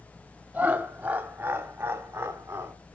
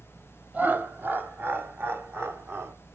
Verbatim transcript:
(no speech)